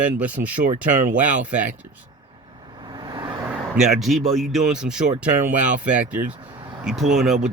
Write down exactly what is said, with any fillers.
nothing but some short-term wow factors. Now, G-Bo, you doing some short-term wow factors. You pulling up with